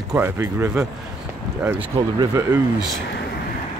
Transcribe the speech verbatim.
Quite a big river. Uh, it's called the River Ouse.